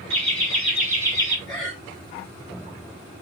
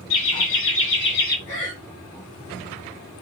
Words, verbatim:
(no speech)